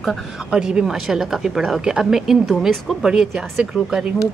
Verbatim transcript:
का, और ये भी माशाल्लाह काफ़ी बड़ा हो गया। अब मैं इन दो में इसको बड़ी एहतियात से ग्रो कर रही हूँ।